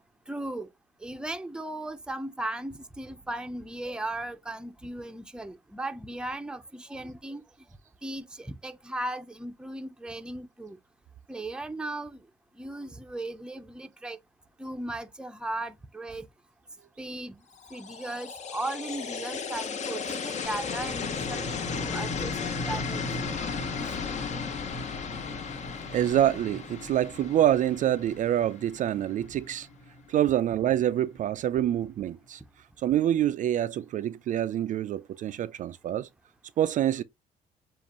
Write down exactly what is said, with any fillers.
True, even though some fans still find V A R controversial, but beyond officiating, Teach Tech has improving training too. Player now use variably track too much heart rate, speed, figures, all in real time, putting the data initial to adjust strategy. Exactly. It's like football has entered the era of data analytics. Clubs analyze every pass, every movement. Some even use A I to predict players' injuries or potential transfers. Sports science